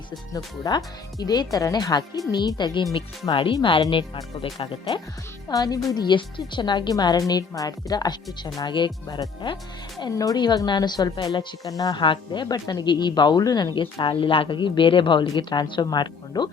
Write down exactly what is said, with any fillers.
ಪೀಸಸ್ನು ಕೂಡ ಇದೇ ಥರನೇ ಹಾಕಿ ನೀಟಾಗಿ ಮಿಕ್ಸ್ ಮಾಡಿ ಮ್ಯಾರಿನೇಟ್ ಮಾಡ್ಕೋಬೇಕಾಗತ್ತೆ. ನೀವು ಇದು ಎಷ್ಟು ಚೆನ್ನಾಗಿ ಮ್ಯಾರಿನೇಟ್ ಮಾಡ್ತೀರಾ ಅಷ್ಟು ಚೆನ್ನಾಗೇ ಬರುತ್ತೆ. ನೋಡಿ ಇವಾಗ ನಾನು ಸ್ವಲ್ಪ ಎಲ್ಲ ಚಿಕನ್ನ ಹಾಕಿದೆ, ಬಟ್ ನನಗೆ ಈ ಬೌಲು ನನಗೆ ಸಾಲಿಲ್ಲ, ಹಾಗಾಗಿ ಬೇರೆ ಬೌಲಿಗೆ ಟ್ರಾನ್ಸ್ಫರ್ ಮಾಡಿಕೊಂಡು